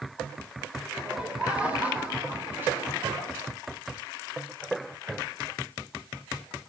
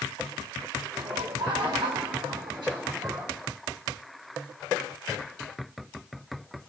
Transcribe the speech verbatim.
(no speech)